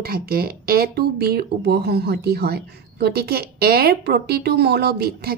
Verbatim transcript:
থাকে a to b ৰ উপসংহতি হয় গতিকে a ৰ প্ৰতিটো মৌলবিদ থাকে